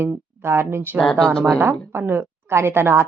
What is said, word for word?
దారి నుంచి వెళ్తాం అనమాట. పన్ను కానీ తను